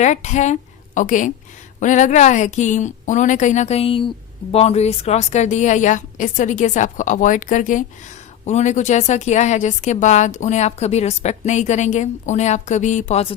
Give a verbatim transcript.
Threat है। Okay, उन्हें लग रहा है कि उन्होंने कहीं ना कहीं बाउंड्रीज क्रॉस कर दी है, या इस तरीके से आपको अवॉइड करके उन्होंने कुछ ऐसा किया है जिसके बाद उन्हें आप कभी रिस्पेक्ट नहीं करेंगे, उन्हें आप कभी पॉजिटिव